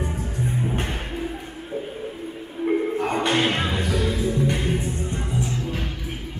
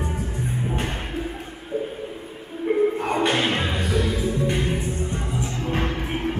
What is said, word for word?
(no speech)